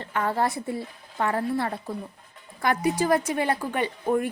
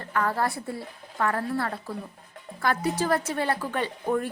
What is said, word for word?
ആകാശത്തിൽ പറന്നു നടക്കുന്നു. കത്തിച്ചു വച്ച വിളക്കുകൾ ഒഴുകി